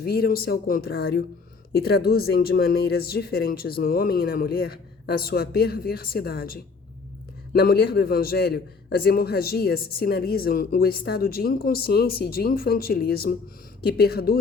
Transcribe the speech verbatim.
viram-se ao contrário e traduzem de maneiras diferentes no homem e na mulher a sua perversidade. Na mulher do Evangelho, as hemorragias sinalizam o estado de inconsciência e de infantilismo que perdura